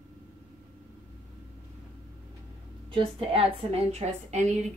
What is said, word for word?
just to add some interest. And you